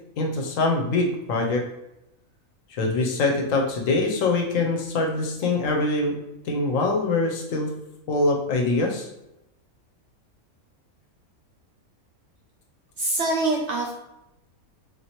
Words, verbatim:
into some big project? Should we set it up today so we can start listing everything while we're still full of ideas? Setting it up